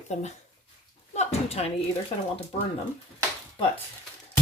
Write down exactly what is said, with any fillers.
them not too tiny either, so I don't want to burn them. But